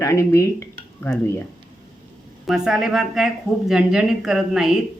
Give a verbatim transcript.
आणि मीठ घालूया. मसाले भात काय खूप झणझणीत करत नाहीत,